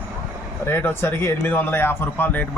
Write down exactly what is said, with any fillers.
rate వచ్చేసరికి ఎనిమిది వందల యాభై రూపాయలు రేట్